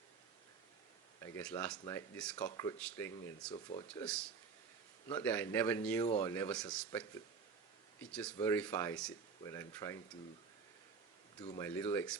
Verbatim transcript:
I guess last night, this cockroach thing and so forth, just, not that I never knew or never suspected, it just verifies it when I'm trying to do my little experiment.